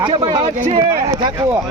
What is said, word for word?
ભાઈ હાથ છે